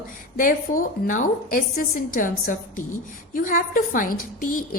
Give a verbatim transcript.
Therefore, now S is in terms of t. You have to find t